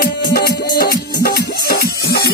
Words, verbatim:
(no speech)